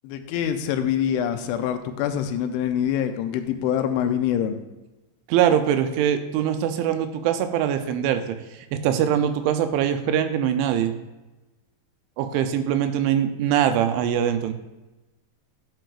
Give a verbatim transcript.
¿De qué serviría cerrar tu casa si no tenés ni idea de con qué tipo de armas vinieron? Claro, pero es que tú no estás cerrando tu casa para defenderte, estás cerrando tu casa para ellos crean que no hay nadie o que simplemente no hay nada ahí adentro.